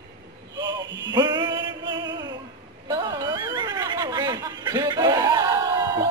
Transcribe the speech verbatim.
Oh, okay.